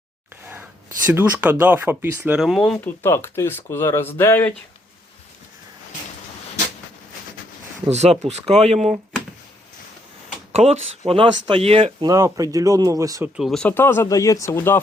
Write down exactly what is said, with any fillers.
Сідушка дафа після ремонту. Так, тиску зараз дев'ять. Запускаємо. Клоц, вона стає на определенну висоту. Висота задається у дафа